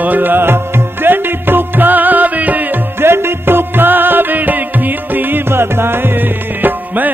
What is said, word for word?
मौला जड़ी तू काविड़ जड़ी तू काविड़ की ती बताए।